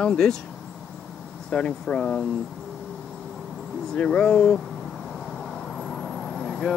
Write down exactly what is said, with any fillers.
Poundage, starting from zero. There you go.